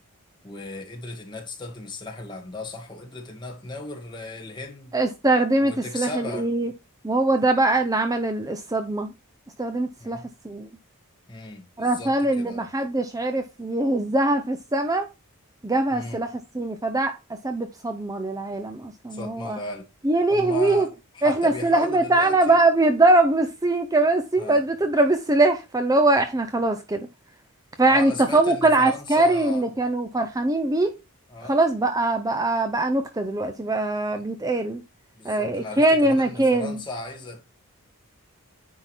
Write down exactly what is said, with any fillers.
وقدرت انها تستخدم السلاح اللي عندها صح، وقدرت انها تناور آه، الهند استخدمت السلاح وتكسبها. الايه، وهو ده بقى اللي عمل ال- الصدمة. استخدمت السلاح الصيني. امم بالظبط رافال اللي كده. محدش عرف يهزها في السماء، جابها امم السلاح الصيني، فده أسبب صدمة للعالم أصلا. صدمة هو للعالم. يا لهوي، هما احنا حتى السلاح بيحاولوا بتاعنا دلوقتي. بقى بيتضرب من الصين، كمان الصين بقت اه, بتضرب السلاح، فاللي هو احنا خلاص كده. فيعني آه سمعت التفوق ان فرنسا. العسكري اللي كانوا فرحانين بيه اه خلاص بقى بقى بقى نكتة دلوقتي بقى بيتقال. بالظبط، آه، انا عرفت كان يا كمان ان مكان. فرنسا عايزة